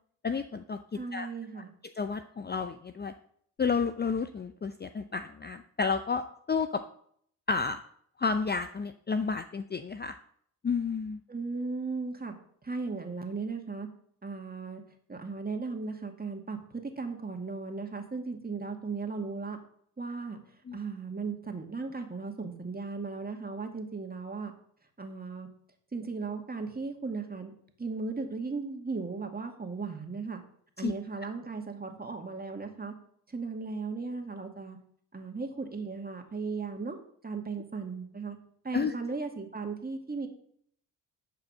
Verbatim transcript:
แล้วมีผลต่อกิใช่จ ค่ะ กิจวัตรของเรา อย่างงี้ด้วย คือเรา ร เรารู้ถึงผลเสียต่าง ๆ นะ แต่เราก็สู้กับ อ่า ความอยากตรงนี้ลำบากจริง ๆ ค่ะ อืม อืม ค่ะ ถ้าอย่างงั้นแล้วเนี่ยนะคะ อ่า อ่า แนะนำนะคะการปรับพฤติกรรมก่อนนอนนะคะ ซึ่งจริง ๆ แล้วตรงเนี้ยเรารู้แล้วว่า อืม อ่า มันสัญ ร่างกายของเราส่งสัญญาณมาแล้วนะคะว่า จริง ๆ แล้วอะ อ่า จริง ๆ แล้วการที่คุณน่ะค่ะกินมื้อดึก แล้วยิ่งหิวแบบว่าของหวานน่ะค่ะ อันเนี้ยค่ะ ร่างกายสะท้อนเขาออกมาแล้วนะคะ ฉะนั้นแล้วเนี่ยนะคะ เราจะ อ่า ให้คุณเองอะค่ะพยายามเนาะ การแปรงฟันนะคะ แปรเงฟันออ ด้วยยาสีฟันที่ ที่มี